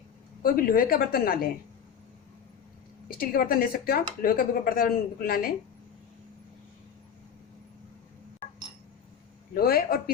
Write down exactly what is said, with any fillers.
कोई भी लोहे का बर्तन ना लें, स्टील के बर्तन ले सकते हो आप, लोहे का बर्तन बिल्कुल ना लें। लोहे और